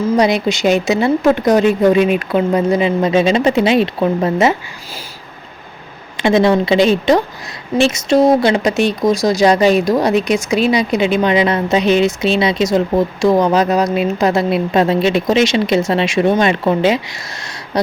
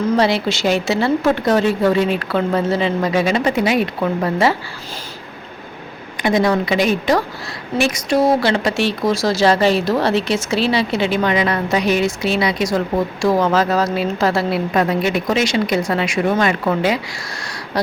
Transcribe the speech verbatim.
ತುಂಬಾನೇ ಖುಷಿ ಆಯಿತು. ನನ್ನ ಪುಟ್ಟ ಗೌರಿ ಗೌರಿನ ಇಟ್ಕೊಂಡು ಬಂದು ನನ್ನ ಮಗ ಗಣಪತಿನ ಇಟ್ಕೊಂಡು ಬಂದ. ಅದನ್ನು ಒಂದು ಕಡೆ ಇಟ್ಟು ನೆಕ್ಸ್ಟು ಗಣಪತಿ ಕೂರಿಸೋ ಜಾಗ ಇದು, ಅದಕ್ಕೆ ಸ್ಕ್ರೀನ್ ಹಾಕಿ ರೆಡಿ ಮಾಡೋಣ ಅಂತ ಹೇಳಿ ಸ್ಕ್ರೀನ್ ಹಾಕಿ ಸ್ವಲ್ಪ ಹೊತ್ತು ಅವಾಗವಾಗ ನೆನಪಾದಂಗೆ ನೆನಪಾದಂಗೆ ಡೆಕೋರೇಷನ್ ಕೆಲಸನ ಶುರು ಮಾಡಿಕೊಂಡೆ.